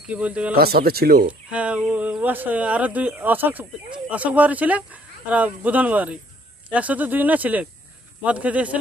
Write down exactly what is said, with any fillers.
কি বলতে গেলাম তার সাথে ছিল হ্যাঁ আর দুই অশোক অশোক বাড়ি ছিলেন আর বুধন বাড়ি একসাথে দুই না ছিলেন মদ খেতে এসেছিলেন